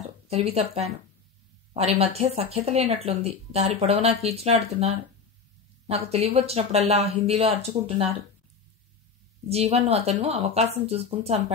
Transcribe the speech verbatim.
తెలివి తప్పాను. వారి మధ్య సఖ్యత లేనట్లుంది. దారి పొడవునా కీచులాడుతున్నారు. నాకు తెలివి వచ్చినప్పుడల్లా హిందీలో అరుచుకుంటున్నారు. జీవన్ను అతను అవకాశం చూసుకుని చంపాడు.